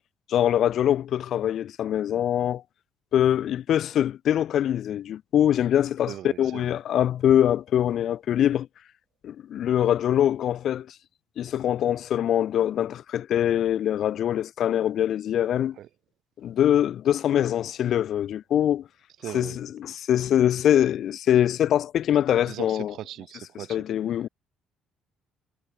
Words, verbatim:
Genre, le radiologue peut travailler de sa maison, peut, il peut se délocaliser. Du coup, j'aime bien cet C'est aspect vrai, où c'est il est vrai. un peu, un peu, on est un peu libre. Le radiologue, en fait, il se contente seulement de- d'interpréter les radios, les scanners ou bien les I R M Ouais, de, de sa maison s'il le veut. Du coup, c'est c'est vrai. c'est- c'est- c'est- c'est- c'est cet aspect qui m'intéresse Genre, c'est dans, dans pratique, cette c'est pratique. spécialité. Oui,